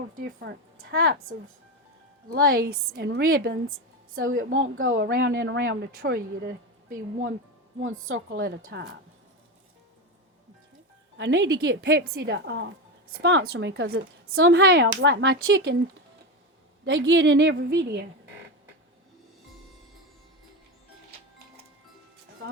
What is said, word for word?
different types of lace and ribbons, so it won't go around and around the tree. It'll be one one circle at a time. Okay. I need to get Pepsi to uh, sponsor me, because it somehow, like my chicken, they get in every video.